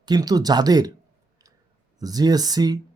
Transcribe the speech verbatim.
কিন্তু যাদের জিএসসি